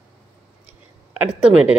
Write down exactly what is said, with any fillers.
അടുത്ത മെഡൽ